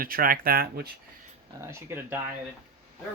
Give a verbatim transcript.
to track that, which uh, I should get a die at it.